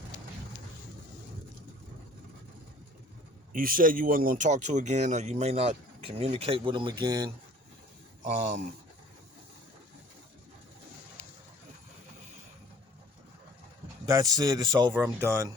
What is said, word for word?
You said you wasn't going to talk to again, or you may not communicate with him again. Um, that's it. It's over. I'm done.